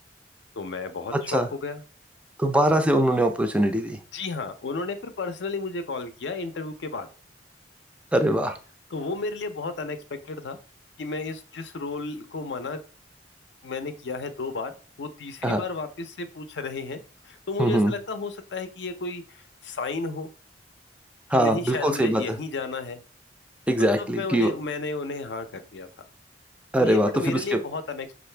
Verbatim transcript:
तो मैं बहुत अच्छा, शॉक हो गया। दोबारा से उन्होंने अपॉर्च्युनिटी दी। जी हाँ, उन्होंने फिर पर्सनली मुझे कॉल किया इंटरव्यू के बाद। अरे वाह! तो वो मेरे लिए बहुत अनएक्सपेक्टेड था कि मैं इस जिस रोल को मना मैंने किया है दो बार, वो तीसरी हाँ। बार वापस से पूछ रहे हैं। तो हुँ, मुझे ऐसा हुँ। लगता हो सकता है कि ये कोई साइन हो कि हाँ, नहीं शायद बिल्कुल सही मुझे बात है। यहीं जाना है। तो तब इग्ज़ैक्टली मैं कि उन्हें ओ मैंने उन्हें हाँ कर दिया था। तो अरे ये वाह! बट तो फिर मेरे लिए उसके बहुत अनेक्स